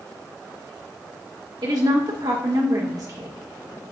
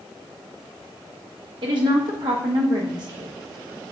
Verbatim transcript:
It is not the proper number in this case.